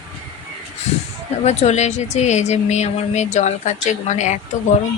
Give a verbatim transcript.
তারপর চলে এসেছি, এই যে মেয়ে আমার মেয়ে জল খাচ্ছে, মানে এত গরম